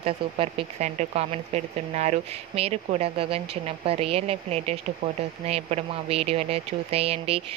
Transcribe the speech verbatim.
Super pics అంటూ comments పెడుతున్నారు. మీరు కూడా గగన్ చిన్నప్ప రియల్ లైఫ్ లేటెస్ట్ ఫొటోస్ని ఇప్పుడు మా వీడియోలో చూసేయండి.